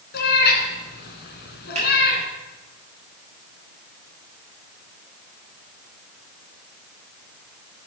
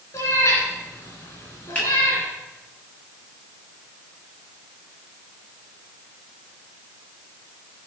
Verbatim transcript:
(no speech)